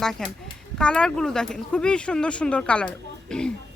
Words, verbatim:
দেখেন কালারগুলো দেখেন, খুবই সুন্দর সুন্দর কালার।